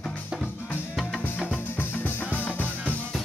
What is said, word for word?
(no speech)